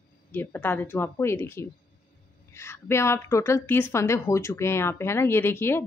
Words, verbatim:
ये बता देती हूँ आपको, ये देखिए अभी हमारे टोटल तीस फंदे हो चुके हैं यहाँ पे, है ना। ये देखिए